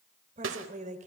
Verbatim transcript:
Presently they